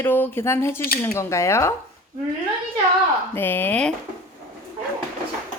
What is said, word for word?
로 계산해 주시는 건가요? 물론이죠. 네.